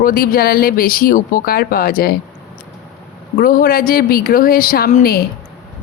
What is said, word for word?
প্রদীপ জ্বালালে বেশি উপকার পাওয়া যায়। গ্রহরাজের বিগ্রহের সামনে